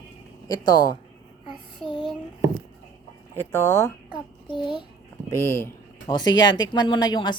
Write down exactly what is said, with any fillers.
Ito. Asin. Ito. Kape. Kape. O, sige yan. Tikman mo na yung asin.